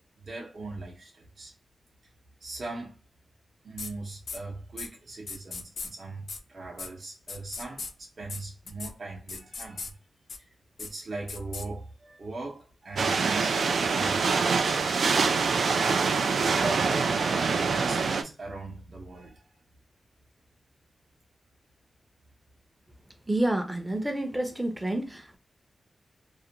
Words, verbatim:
their own lifestyles. Some moves uh, quick citizens, and some travels, uh, some spends more time with family. It's like a wo- work and distance around the world. Yeah, another interesting trend